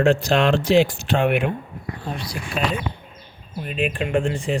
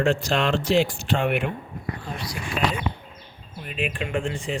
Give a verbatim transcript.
ഇവിടെ charge extra വരും. ആവശ്യക്കാർ വീഡിയോ കണ്ടതിന് ശേഷം